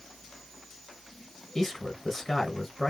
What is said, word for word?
Eastward the sky was bright.